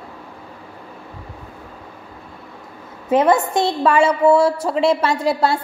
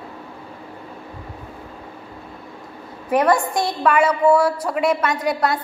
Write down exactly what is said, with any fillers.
વ્યવસ્થિત બાળકો છગડે પાંત્રે પાંચ